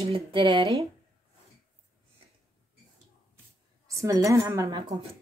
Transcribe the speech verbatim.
للدراري. بسم الله نعمر معكم في